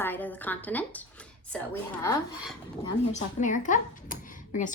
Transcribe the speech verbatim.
side of the continent. So we have down here South America.